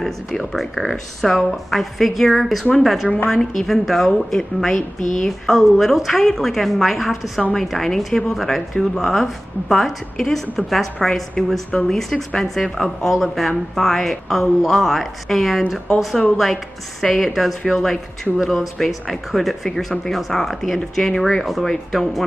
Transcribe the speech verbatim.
is a deal breaker. So I figure this one bedroom one, even though it might be a little tight, like I might have to sell my dining table that I do love, but it is the best price. It was the least expensive of all of them by a lot. And also, like, say it does feel like too little of space, I could figure something else out at the end of January, although I don't want